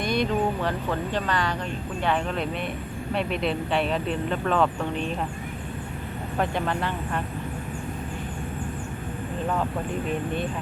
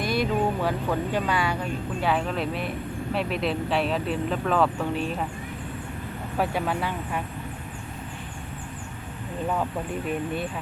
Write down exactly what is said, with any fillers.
นี่ดูเหมือนฝนจะมาก็คุณยายก็เลยไม่ไม่ไปเดินไกลก็เดินรอบๆตรงนี้ค่ะก็จะมานั่งพักรอบบริเวณนี้ค่ะ